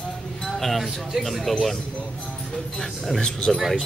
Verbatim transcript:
And number one. And this was a live